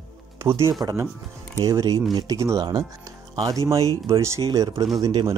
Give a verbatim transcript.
പുതിയ പഠനം ഏവരെയും ഞെട്ടിക്കുന്നതാണ്. ആദ്യമായി വേഴ്ചയിൽ ഏർപ്പെടുന്നതിൻ്റെ